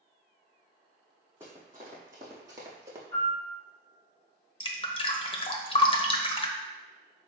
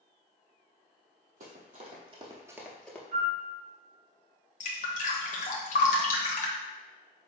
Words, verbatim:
(no speech)